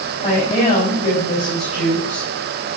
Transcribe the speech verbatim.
I am good Missus Jukes.